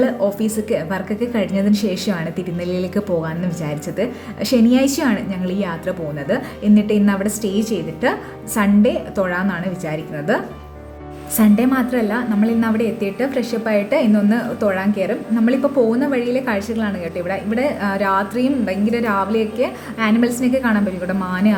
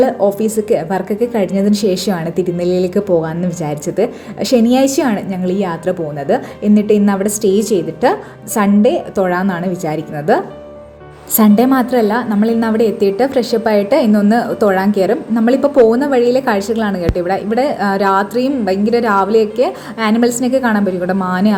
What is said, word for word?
ഓഫീസൊക്കെ വർക്കൊക്കെ കഴിഞ്ഞതിന് ശേഷമാണ് തിരുനെല്ലിയിലേക്ക് പോകാമെന്ന് വിചാരിച്ചത്. ശനിയാഴ്ചയാണ് ഞങ്ങൾ ഈ യാത്ര പോകുന്നത്. എന്നിട്ട് ഇന്ന് അവിടെ സ്റ്റേ ചെയ്തിട്ട് സൺഡേ തൊഴാമെന്നാണ് വിചാരിക്കുന്നത്. സൺഡേ മാത്രമല്ല, നമ്മൾ ഇന്ന് അവിടെ എത്തിയിട്ട് ഫ്രഷപ്പായിട്ട് ഇന്നൊന്ന് തൊഴാൻ കയറും. നമ്മളിപ്പോൾ പോകുന്ന വഴിയിലെ കാഴ്ചകളാണ് കേട്ടോ. ഇവിടെ ഇവിടെ രാത്രിയും ഭയങ്കര രാവിലെയൊക്കെ ആനിമൽസിനെയൊക്കെ കാണാൻ പറ്റും. ഇവിടെ മാന്,